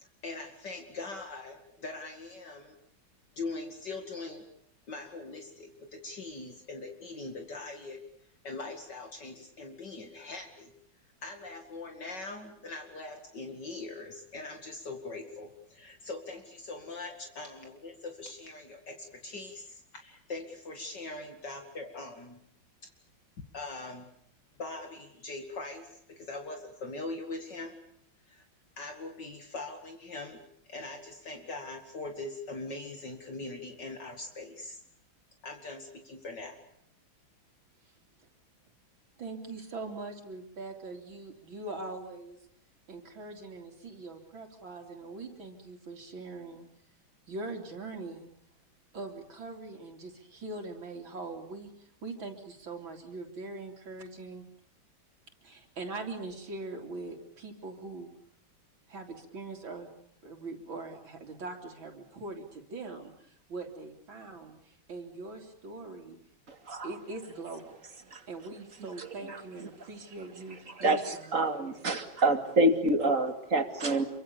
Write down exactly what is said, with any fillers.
And I thank God that I am doing, still doing my holistic with the teas and the eating, the diet and lifestyle changes and being happy. I laugh more now than I've laughed in years, and I'm just so grateful. So thank you so much, um, Melissa, for sharing your expertise. Thank you for sharing, Doctor Um, um, Bobby J. Price, because I wasn't familiar with him. I will be following him, and I just thank God for this amazing community in our space. I'm done speaking for now. Thank you so much, Rebecca. You you are always encouraging in the C E O Prayer Closet, and we thank you for sharing your journey of recovery and just healed and made whole. We we thank you so much. You're very encouraging, and I've even shared with people who have experienced or or have, the doctors have reported to them what they found, and your story it, it's global. And we so thank you and appreciate you. That's um uh thank you, uh Catherine.